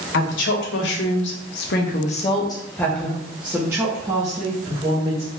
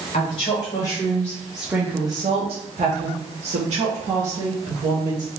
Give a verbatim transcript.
Add the chopped mushrooms, sprinkle with salt, pepper, some chopped parsley and one minced